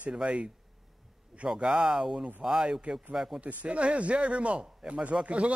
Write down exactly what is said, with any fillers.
se ele vai jogar ou não vai, o que, o que vai acontecer. É na reserva, irmão. É, mas eu acredito.